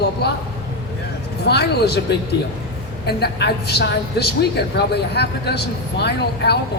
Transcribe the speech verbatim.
blah, blah. Vinyl is a big deal. And I've signed this weekend probably a half a dozen vinyl albums.